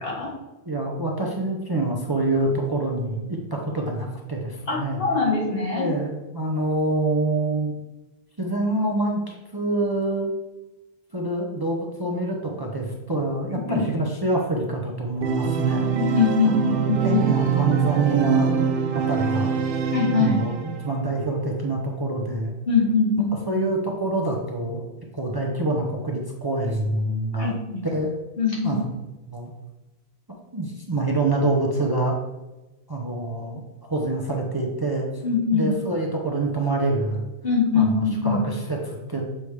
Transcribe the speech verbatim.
か？いや、私自身はそういうところに行ったことがなくてですあ、ね。そうなんですえね。え、あのー自然を満喫する動物を見るとかですと、やっぱり東アフリカだと思いますね。うんうんうん。あの、ケニア、タンザニアあたりが、はいはい。あの、一番代表的なところで、うんうんうん。なんかそういうところだと、結構大規模な国立公園があっはい。て、うんうあん。の、まあ、いろんな動物が、あの、保全されていて、うんうで、ん。そういうところに泊まれる、うんうあの、宿んうん。泊施設って